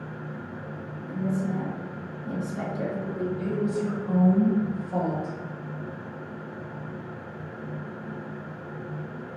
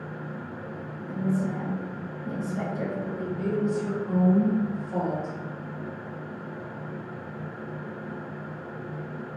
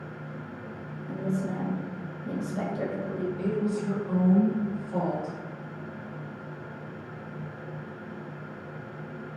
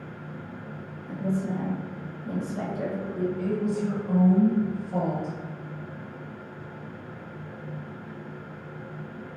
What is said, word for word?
Listener, inspector. It was your own fault.